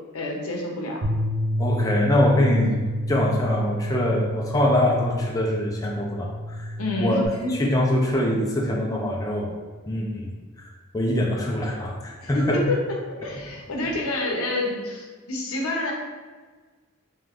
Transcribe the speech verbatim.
OK，那我跟你就好像我吃了我从小到大都吃的是咸豆腐脑，我去江苏吃了一次甜豆腐脑之后，嗯，我一点都受不了。